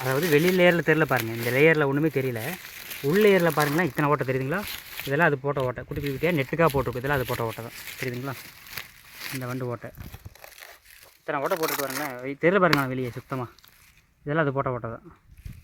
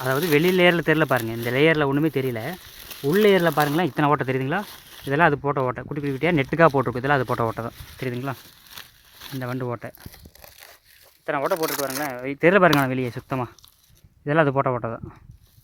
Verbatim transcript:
அதாவது வெளி லேயரில் தெரியல பாருங்கள், இந்த லேயரில் ஒன்றுமே தெரியல. உள் லேயரில் பாருங்களேன், இத்தனை ஓட்டை தெரியுதுங்களா? இதெல்லாம் அது போட்ட ஓட்டை, குட்டி குட்டி குட்டியாக நெட்டுக்காக போட்டிருக்கு. இதெல்லாம் அது போட்ட ஓட்டை தான், தெரியுதுங்களா? இந்த வண்டு ஓட்டை இத்தனை ஓட்டை போட்டுருக்கு பாருங்களேன், தெரியல பாருங்களேன் வெளியே சுத்தமாக. இதெல்லாம் அது போட்ட ஓட்டை தான்.